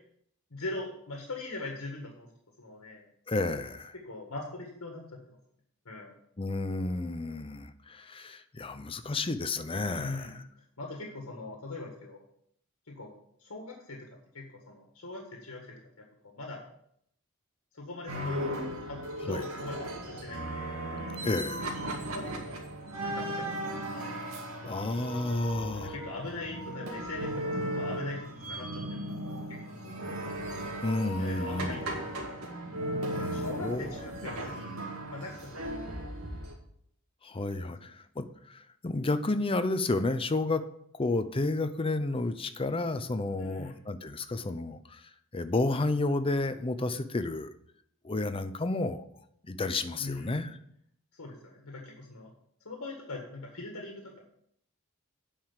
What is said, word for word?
ゼロ、ま、ひとりいれば十分だと思うんすけど、そのね、ええ。結構マストで必要になっちゃってますね。うん。うーん。いや、難しいですね。うん。ま、あと結構その、例えばですけど、結構、小学生とかって結構その、小学生、中学生とかってやっぱこうまだそこまでその、ははい。脳がそこまで発達してないんで、ええ。その、引っかかっちゃうんすよね。で、結ああ。構危ない、例えば エスエヌエス とかそういうこう危ない人と繋がっちゃったりとかすると結構うんうんうええ、危ないんん。で、ま、小学生、中学生は別に、ま、なんかねはいはい。ま、でも逆にあれですよね、小学校低学年のうちから、その、うん。なんていうんですか、その、え、防犯用で持たせてる親なんかもいたりしまうすよね。ん。そうですよね。だから結構その、その場合とか、なんかフィルタリングとか